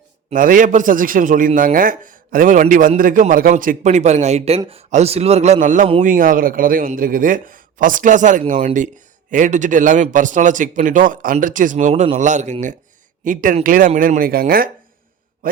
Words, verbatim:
நிறைய பேர் சஜஷன் சொல்லியிருந்தாங்க. அதே மாதிரி வண்டி வந்திருக்கு, மறக்காமல் செக் பண்ணி பாருங்கள். ஐ டென் அது சில்வர் கலர், நல்லா மூவிங் ஆகிற கலரே வந்திருக்குது. ஃபஸ்ட் கிளாஸாக இருக்குங்க வண்டி. ஏ டு ஜெட் எல்லாமே பர்சனலாக செக் பண்ணிட்டோம். அண்டர் சேஸ் முதல் கூட நல்லா இருக்குங்க. நீட் அண்ட் க்ளீனாக மெயின்டைன் பண்ணியிருக்காங்க.